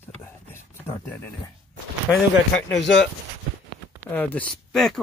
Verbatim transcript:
Just start that in there. All right, then we gotta tighten those up. Uh, the speckle